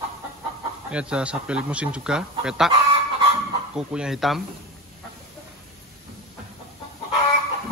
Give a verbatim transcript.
Ini ada sapi limusin juga, petak, kukunya hitam.